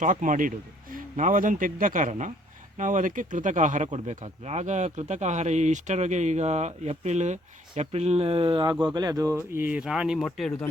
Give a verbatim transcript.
Stock ಮಾಡಿ ಇಡೋದು. ನಾವು ಅದನ್ನು ತೆಗೆದ ಕಾರಣ ನಾವು ಅದಕ್ಕೆ ಕೃತಕ ಆಹಾರ ಕೊಡಬೇಕಾಗ್ತದೆ. ಆಗ ಕೃತಕ ಆಹಾರ ಇಷ್ಟರವರೆಗೆ ಈಗ ಏಪ್ರಿಲ್ ಏಪ್ರಿಲ್ ಆಗುವಾಗಲೇ ಅದು ಈ ರಾಣಿ ಮೊಟ್ಟೆ ಇಡೋದು